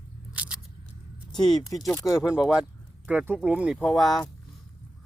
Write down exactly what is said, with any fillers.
ที่พี่โจ๊กเกอร์เพิ่นบอกว่าเกิดทุกหลุมนี่เพราะว่า